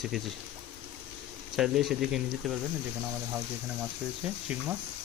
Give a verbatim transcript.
শিখেছি। চাইলে সেদিকে নিয়ে যেতে পারবেন। যেখানে আমাদের হাউজে এখানে মাছ রয়েছে, চিং মাছ।